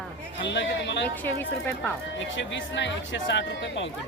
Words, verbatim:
एकशे वीस रुपये पाव. एकशे वीस नाही एकशे साठ रुपये पाव किलो.